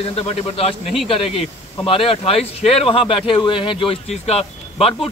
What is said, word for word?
जनता party बर्दाश्त नहीं करेगी। हमारे अट्ठाईस शेर वहाँ बैठे हुए हैं जो इस चीज़ का भरपूर